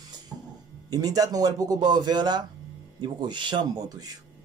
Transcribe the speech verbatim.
Immédiatement, elle peut pas ouvert là, il peut jamais bon toujours.